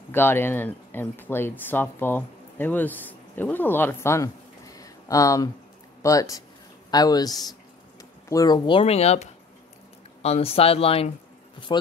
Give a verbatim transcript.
got in and, and played softball. It was it was a lot of fun. Um, but I was we were warming up on the sideline before